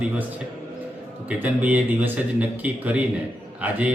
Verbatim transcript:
દિવસ છે તો કેતનભાઈએ દિવસે જ નક્કી કરીને આજે